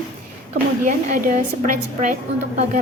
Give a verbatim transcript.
Kemudian ada sprite-sprite untuk pagar